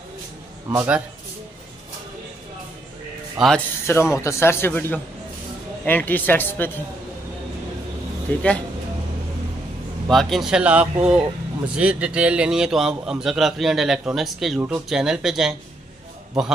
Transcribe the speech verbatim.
मगर आज सिर्फ मुख्तसर से वीडियो एंटी सेट्स पे थी, ठीक है। बाकी इंशाल्लाह आपको मज़ीद डिटेल लेनी है तो आप हमज़ा क्रॉकरी एंड इलेक्ट्रॉनिक्स के यूट्यूब चैनल पे जाएं, वहाँ